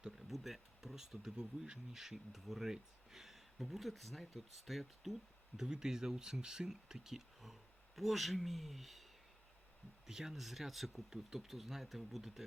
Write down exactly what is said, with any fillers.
буде просто дивовижніший дворець. Ви будете, знаєте, от стояти тут, дивитись за цим всім, такі, боже мій, я не зря це купив. Тобто, знаєте, ви будете